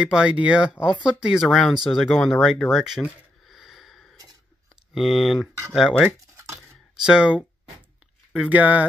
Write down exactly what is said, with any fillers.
idea. I'll flip these around so they go in the right direction. And that way. So we've got